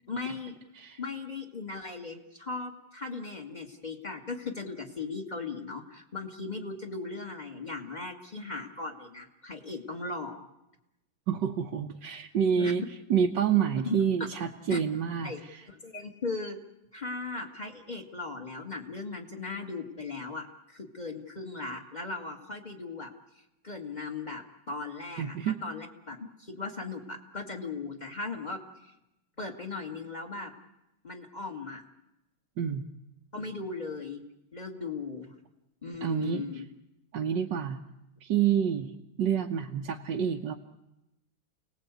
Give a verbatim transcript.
ไม่ไม่ได้อินอะไรเลยชอบถ้าดูในเน็ตฟลิกอะก็คือจะดูแต่ซีรีส์เกาหลีเนาะบางทีไม่รู้จะดูเรื่องอะไรอะอย่างแรกที่หาก่อนเลยนะพระเอกต้องหล่อโอ้โหมีมีเป้าหมายที่ชัดเจนมาก ใช่เจนคือถ้าพระเอกหล่อแล้วหนังเรื่องนั้นจะน่าดูไปแล้วอะคือเกินครึ่งละแล้วเราอะค่อยไปดูแบบเกรินนำแบบตอนแรกอะถ้าตอนแรกแบบคิดว่าสนุกอะก็จะดูแต่ถ้าสมมติว่าเปิดไปหน่อยนึงแล้วแบบมันอ่อมอะอืมก็ไม่ดูเลยเลิกดู อืเอางี้มเอางี้ดีกว่า พี่เลือกหนังจากพระเอกหรอก